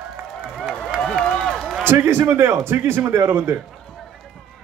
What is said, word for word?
즐기시면 돼요. 즐기시면 돼요, 여러분들.